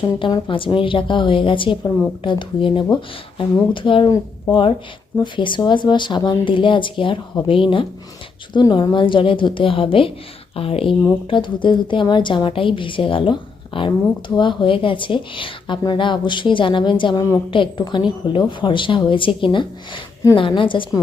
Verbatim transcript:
বেসনটা আমার পাঁচ মিনিট রাখা হয়ে গেছে। এরপর মুখটা ধুয়ে নেব। আর মুখ ধোয়ার পর কোনো ফেস ওয়াশ বা সাবান দিলে আজকে আর হবেই না, শুধু নর্মাল জলে ধুতে হবে। আর এই মুখটা ধুতে ধুতে আমার জামাটাই ভিজে গেল। আর মুখ ধোয়া হয়ে গেছে। আপনারা অবশ্যই জানাবেন যে আমার মুখটা একটুখানি হলেও ফর্সা হয়েছে কিনা। না না জাস্ট